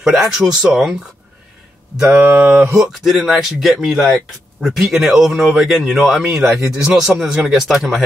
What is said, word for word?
But the actual song, the hook didn't actually get me like repeating it over and over again, you know what I mean? Like, it's not something that's gonna get stuck in my head.